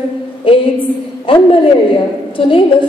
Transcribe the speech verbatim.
AIDS, and malaria, to name a